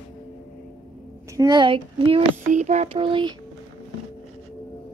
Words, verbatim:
Can the viewer see properly?